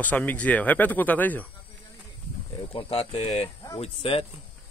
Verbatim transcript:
Nosso amigo Ziel. Repete o contato aí, Ziel. É, o contato é oito sete